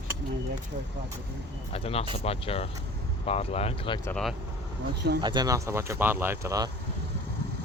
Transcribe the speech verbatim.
I didn't ask about your bad leg, like, did I? What, Sean? I didn't ask about your bad leg, did I?